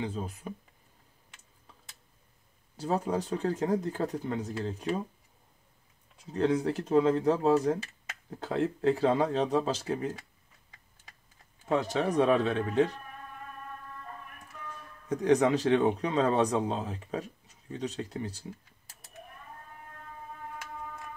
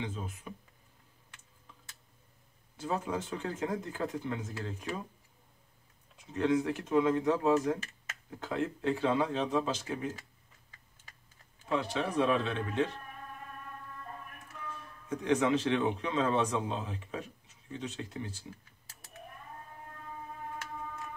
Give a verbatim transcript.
olsun. Cıvataları sökerken dikkat etmeniz gerekiyor. Çünkü elinizdeki tornavida bazen kayıp ekrana ya da başka bir parçaya zarar verebilir. Evet, ezan-ı şerif okuyor. Merhaba, Allahu Ekber. Çünkü video çektiğim için.